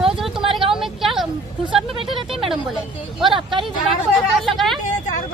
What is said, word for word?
रोज रोज तुम्हारे गांव में क्या फुर्सत में बैठे रहते हैं मैडम बोले, और आबकारी विभाग को लगाया